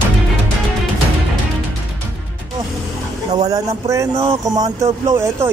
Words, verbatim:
Oh, nawala ng preno, counter flow. Ito